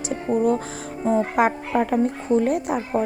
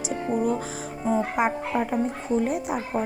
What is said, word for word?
পুরো পাট পাট আমি খুলে তারপর